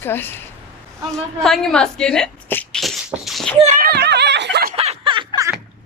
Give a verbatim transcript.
Allah Hangi maskeni?